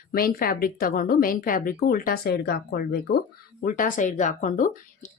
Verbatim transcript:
Main fabric ತಗೊಂಡು main fabric ಉಲ್ಟಾ ಸೈಡ್ಗೆ ಹಾಕ್ಕೊಳ್ಬೇಕು. ಉಲ್ಟಾ ಸೈಡ್ಗೆ ಹಾಕ್ಕೊಂಡು